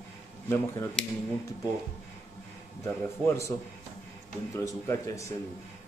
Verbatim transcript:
Vemos que no tiene ningún tipo de refuerzo. Dentro de su cacha es el